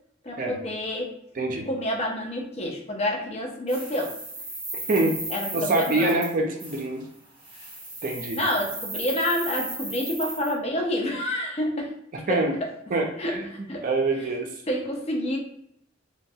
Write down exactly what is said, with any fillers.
pra É, poder entendi. comer a banana e o queijo. Quando eu era criança, meu Deus, era um Eu sabia, problemão. né? Foi descobrindo. Entendi. Não, eu descobri, na, eu descobri de uma forma bem horrível. Ai, meu Deus. Sem conseguir